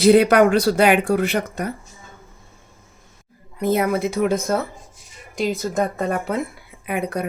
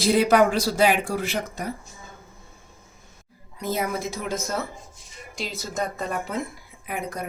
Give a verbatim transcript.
जिरे पावडर सुद्धा ॲड करू शकता आणि यामध्ये थोडंसं तीळ सुद्धा आत्ताला आपण ॲड कर